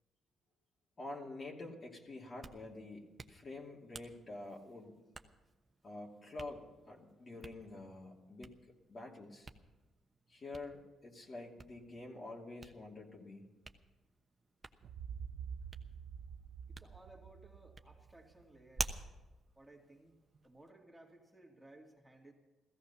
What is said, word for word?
On native X P hardware, the frame rate uh, would uh, clog uh, during uh, big battles. Here, it's like the game always wanted to be. It's all about uh, abstraction layers. What I think the modern graphics uh, drives hand